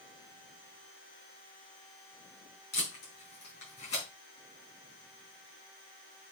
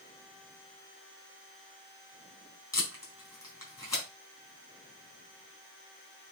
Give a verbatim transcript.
(no speech)